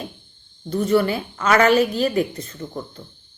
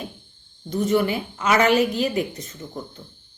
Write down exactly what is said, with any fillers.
দুজনে আড়ালে গিয়ে দেখতে শুরু করতো।